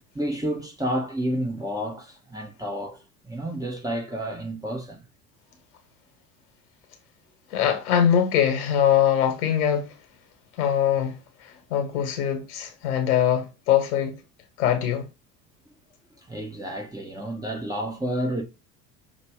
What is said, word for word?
We should start evening walks and talks, you know, just like uh, in person. Uh, I'm okay. Uh, looking at uh, uh, gossips and uh, perfect cardio. Exactly, you know, that laughter